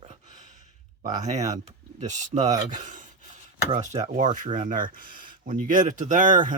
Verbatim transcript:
by hand, just snug, across that washer in there. When you get it to there,